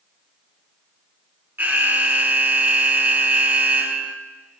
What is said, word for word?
(no speech)